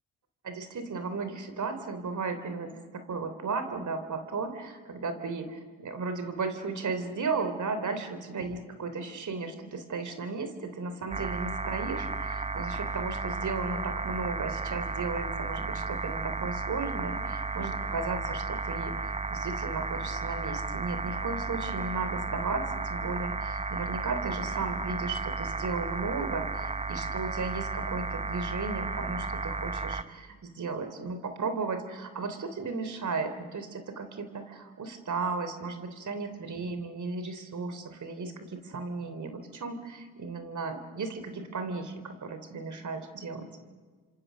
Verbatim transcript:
А действительно, во многих ситуациях бывает именно с такой вот плато, да, плато, когда ты, э, вроде бы большую часть сделал, да, дальше у тебя есть какое-то ощущение, что ты стоишь на месте. Ты на самом деле не стоишь, но за счет того, что сделано так много, а сейчас делается, может быть, что-то не такое сложное, может показаться, что ты действительно находишься на месте. Нет, ни в коем случае не надо сдаваться, тем более наверняка ты же сам видишь, что ты сделал много и что у тебя есть какое-то движение к тому, что ты хочешь сделать. Ну, попробовать. А вот что тебе мешает? Ну, то есть это какие-то усталость, может быть, у тебя нет времени или ресурсов, или есть какие-то сомнения. Вот в чем именно, есть ли какие-то помехи, которые тебе мешают делать?